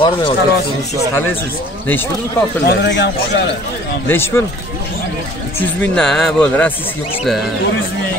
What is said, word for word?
Bormi yoki siz qalaysiz? Nech pul kokillar? Nech pul? uch yuz mingdan, ha, bo'ldi, rossiyskiy qushlar. to'rt yuz ming.